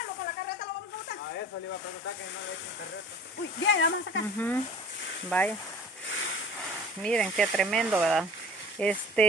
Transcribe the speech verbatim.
Con la carreta lo vamos a botar. A eso le iba a preguntar que no le echen carreta. Uy, bien, la vamos a sacar. Uh-huh. Vaya. Miren qué tremendo, ¿verdad? Este...